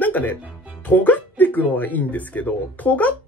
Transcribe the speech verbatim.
なんかね、尖っていくのはいいんですけど、尖っ